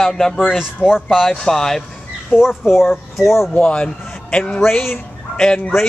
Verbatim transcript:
Our number is four five five, four four four one and rate and rate